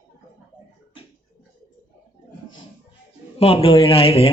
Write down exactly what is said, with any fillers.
มอบโดยนายแผน